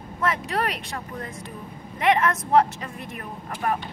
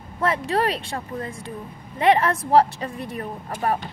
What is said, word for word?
What do rickshaw pullers do? Let us watch a video about